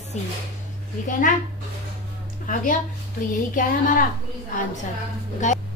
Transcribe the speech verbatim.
सी। ठीक है ना, आ गया। तो यही क्या है हमारा आंसर।